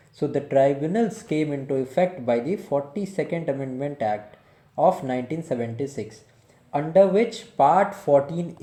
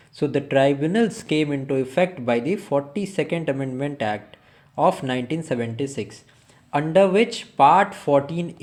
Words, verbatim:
So the tribunals came into effect by the forty-second Amendment Act of nineteen seventy-six, under which Part fourteen